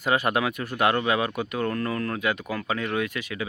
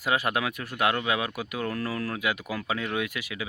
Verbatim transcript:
ছাড়া সাদা মাছি ওষুধ আরও ব্যবহার করতে পারে, অন্য অন্য যাতে কোম্পানির রয়েছে সেটা